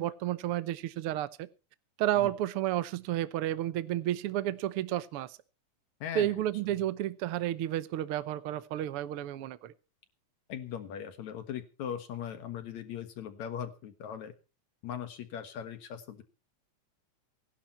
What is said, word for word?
বর্তমান সময়ের যে শিশু যারা আছে, তারা হুম। অল্প সময়ে অসুস্থ হয়ে পড়ে এবং দেখবেন বেশিরভাগের চোখেই চশমা আছে। তো হ্যাঁ, এইগুলো কিন্তু এই যে অতিরিক্ত হারে এই ডিভাইস গুলো ব্যবহার করার ফলেই হয় বলে আমি মনে করি। একদম ভাই। আসলে অতিরিক্ত সময় আমরা যদি ডিভাইস গুলো ব্যবহার করি তাহলে মানসিক আর শারীরিক স্বাস্থ্য